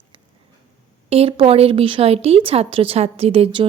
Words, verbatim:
এর পরের বিষয়টি ছাত্রছাত্রীদের জন্য